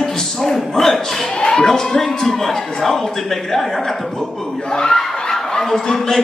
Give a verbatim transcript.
Thank you so much. But don't scream too much, because I almost didn't make it out here. I got the boo-boo, y'all. I almost didn't make it.